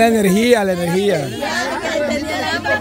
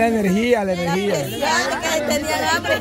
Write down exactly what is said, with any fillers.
La energía, la energía.